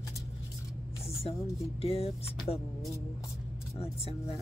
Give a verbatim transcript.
Zombie Dips bubble. I like some of that.